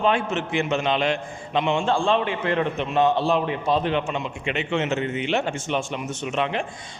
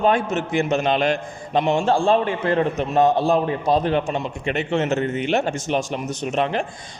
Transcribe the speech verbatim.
வாய்ப்பு இருக்குது என்பதனால நம்ம வந்து அல்லாஹ்வுடைய பெயர் எடுத்தோம்னா அல்லாஹ்வுடைய பாதுகாப்பு நமக்கு கிடைக்கும் என்ற ரீதியில் நபி ஸல்லல்லாஹு அலைஹி வஸல்லம் வந்து சொல்கிறாங்க.